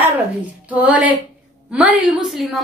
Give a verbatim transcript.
عربي. Tole, man il muslima